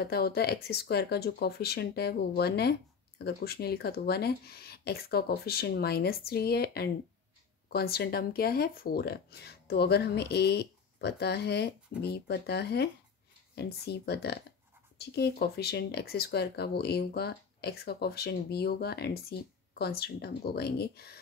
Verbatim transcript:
पता होता है एक्स स्क्वायर का जो कोफिशिएंट है वो वन है, अगर कुछ नहीं लिखा तो वन है, एक्स का कोफिशिएंट माइनस थ्री है एंड कांस्टेंट टर्म क्या है फोर है। तो अगर हमें ए पता है, बी पता है एंड सी पता है, ठीक है, कोफिशिएंट एक्स स्क्वायर का वो ए होगा, एक्स का कोफिशिएंट बी होगा एंड सी कांस्टेंट टर्म को कहेंगे।